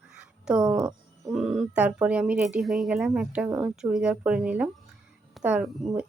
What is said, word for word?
তো তারপরে আমি রেডি হয়ে গেলাম, একটা চুড়িদার পরে নিলাম। তার